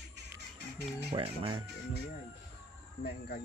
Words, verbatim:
khỏe mà